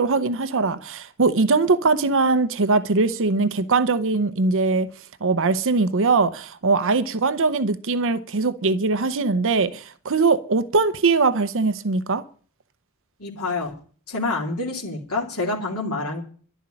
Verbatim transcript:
확인하셔라. 뭐 이 정도까지만 제가 드릴 수 있는 객관적인 이제 어, 말씀이고요. 어, 아이 주관적인 느낌을 계속 얘기를 하시는데 그래서 어떤 피해가 발생했습니까? 이봐요. 제 말 안 들리십니까? 제가 방금 말한